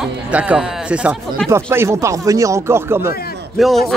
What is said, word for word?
D'accord, c'est ça. Ils peuvent pas, ils vont pas revenir encore comme... Mais on,